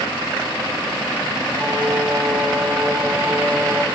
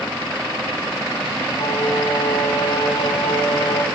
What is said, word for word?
(no speech)